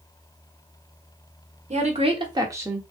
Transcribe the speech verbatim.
He had a great affection